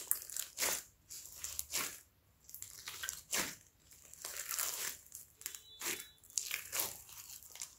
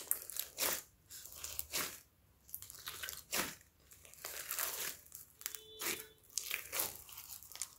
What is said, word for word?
(no speech)